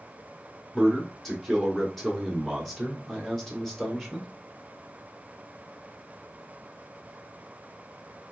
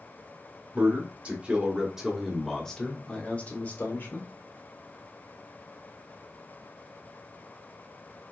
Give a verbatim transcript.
Murder to kill a reptilian monster? I asked in astonishment.